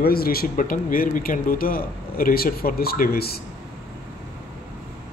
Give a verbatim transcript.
device reset button where we can do the reset for this device.